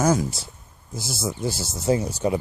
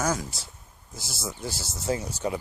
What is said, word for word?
And this is the, this is the thing that's got to